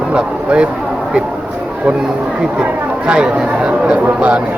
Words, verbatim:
สำหรับไว้ปิดคนที่ติดไข้เนี่ยนะฮะจากโรงพยาบาลเนี่ย